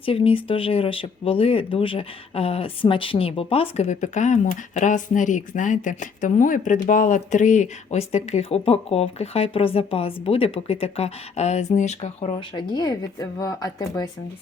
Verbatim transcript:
вмісту жиру, щоб були дуже е, смачні, бо паски випікаємо раз на рік, знаєте. Тому і придбала три ось таких упаковки, хай про запас буде, поки така е, знижка хороша діє від в АТБ сімдесят